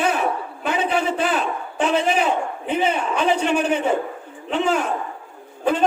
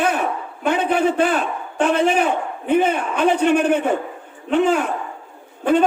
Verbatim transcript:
ಮಾಡಕ್ಕಾಗುತ್ತಾ? ತಾವೆಲ್ಲರೂ ನೀವೇ ಆಲೋಚನೆ ಮಾಡಬೇಕು. ನಮ್ಮ